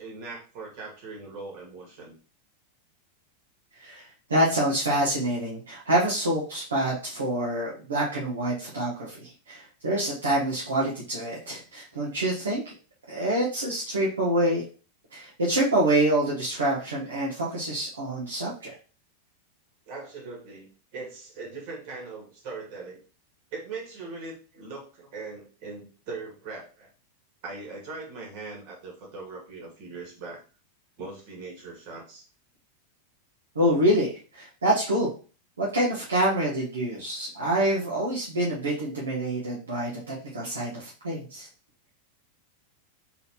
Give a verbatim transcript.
a knack for capturing raw emotion. That sounds fascinating. I have a soft spot for black and white photography. There's a timeless quality to it, don't you think? It's a strip away. It strip away all the distraction and focuses on the subject. Absolutely. It's a different kind of storytelling. It makes you really look and interpret. I, I tried my hand at the photography a few years back, mostly nature shots. Oh, really? That's cool. What kind of camera did you use? I've always been a bit intimidated by the technical side of things.